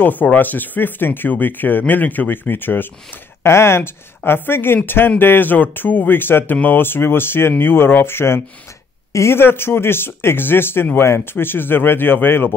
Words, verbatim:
for us is fifteen cubic uh, million cubic meters. And I think in ten days or two weeks at the most, we will see a new eruption, either through this existing vent, which is already available,